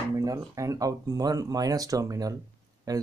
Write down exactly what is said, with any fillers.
terminal and out minus terminal